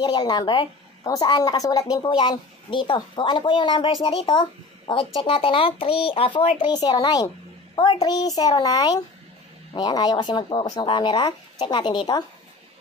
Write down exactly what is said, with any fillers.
serial number, kung saan nakasulat din po yan dito. Kung ano po yung numbers niya dito, okay, check natin ha, four three zero nine. four three zero nine. Ayan, ayaw kasi mag-focus ng camera. Check natin dito.